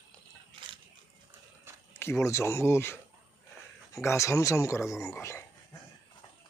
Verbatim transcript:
কি বড় জঙ্গল, গাছ হামছাম করা জঙ্গল।